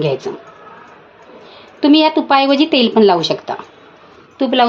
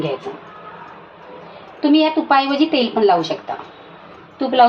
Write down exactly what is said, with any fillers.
घ्यायचं. तुम्ही या तुपाऐवजी तेल पण लावू शकता. तूप लावू